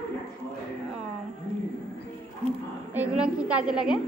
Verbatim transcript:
এইগুলো কি কাজে লাগে?